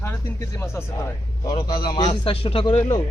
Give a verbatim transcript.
সাড়ে তিন কেজি মাছ আছে প্রায় বড় কাজা মাছ চারশো টাকা করে এলো।